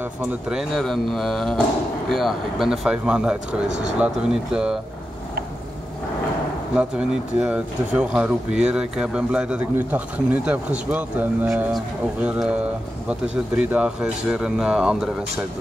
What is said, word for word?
Van de trainer en uh, ja, ik ben er vijf maanden uit geweest, dus laten we niet, uh, laten we niet uh, te veel gaan roepen hier. Ik uh, ben blij dat ik nu tachtig minuten heb gespeeld en uh, over uh, wat is het, drie dagen is weer een uh, andere wedstrijd.